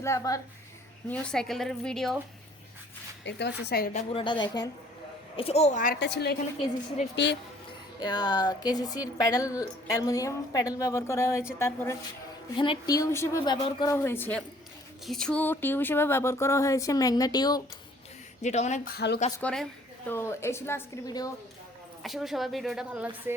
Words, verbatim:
আবার নিউ সাইকেলের ভিডিও দেখতে পাচ্ছেন, সাইকেলটা পুরোটা দেখেন। ও আরেকটা ছিল এখানে কেজিসির একটি কেজিসির প্যাডেল, অ্যালুমিনিয়াম প্যাডেল ব্যবহার করা হয়েছে। তারপরে এখানে টিউব হিসেবে ব্যবহার করা হয়েছে, কিছু টিউব হিসেবে ব্যবহার করা হয়েছে ম্যাগনা টিউব, যেটা অনেক ভালো কাজ করে। তো এই ছিল আজকের ভিডিও, আশা করি সবাই ভিডিওটা ভালো লাগছে।